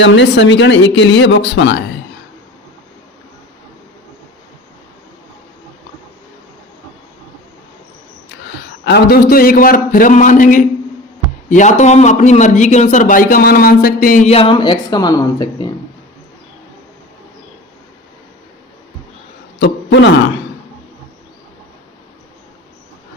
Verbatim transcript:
हमने समीकरण एक के लिए बॉक्स बनाया है। अब दोस्तों एक बार फिर हम मानेंगे, या तो हम अपनी मर्जी के अनुसार y का मान मान सकते हैं या हम x का मान मान सकते हैं। तो पुनः